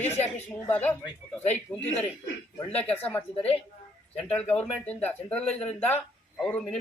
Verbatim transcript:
DC office ಮುಂಭಾಗ strike ಕುಂತಿದ್ದಾರೆ. ಒಳ್ಳೆ ಕೆಲಸ ಮಾಡ್ತಿದ್ದಾರೆ. ಸೆಂಟ್ರಲ್ ಗವರ್ಮೆಂಟ್ ಇಂದ ಸೆಂಟ್ರಲ್ ಇದರಿಂದ ಅವರು